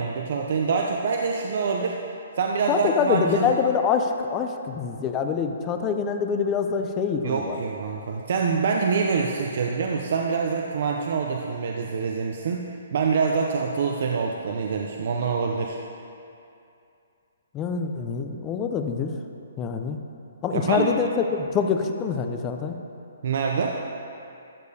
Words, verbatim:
Çağatay'ın daha çok belki de şunu olabilir. Sen biraz Çağatay kanka da genelde böyle aşk aşk dizisi yani böyle Çağatay genelde böyle biraz daha şey yok yok kanka. Sen bence niye böyle seçiyorsun biliyor musun? Sen biraz daha Kıvanç'ın olduğu filmleri dizileri izlemişsin. Ben biraz daha Çağatay Ulusoy'un olduklarını izlemişim. Ondan olabilir. Yani olabilir yani. Ama ya içeride ben... de çok yakışıklı mı sence Çağatay? Nerede?